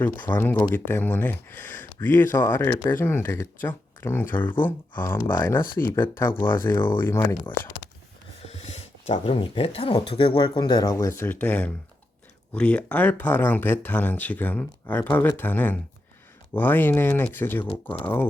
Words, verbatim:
구하는 거기 때문에 위에서 아래를 빼주면 되겠죠. 그럼 결국 아, 마이너스 이 베타 구하세요 이 말인 거죠. 자, 그럼 이 베타는 어떻게 구할 건데 라고 했을 때 우리 알파랑 베타는 지금 알파 베타는 y는 x제곱과